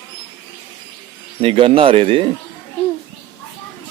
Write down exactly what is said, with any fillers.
నీ గన్నారేది?